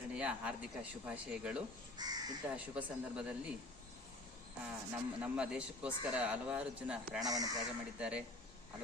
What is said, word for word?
ಹಾರ್ದಿಕ ಶುಭಾಶಯಗಳು. ಇಂತಹ ಶುಭ ಸಂದರ್ಭದಲ್ಲಿ ನಮ್ಮ ನಮ್ಮ ದೇಶಕ್ಕೋಸ್ಕರ ಹಲವಾರು ಜನ ಪ್ರಾಣವನ್ನು ತ್ಯಾಗ ಮಾಡಿದ್ದಾರೆ.